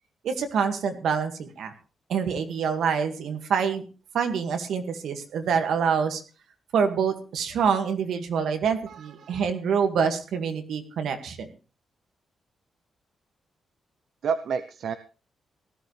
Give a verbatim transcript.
It's a constant balancing act, and the idea lies in fi- finding a synthesis that allows for both strong individual identity and robust community connection. That makes sense.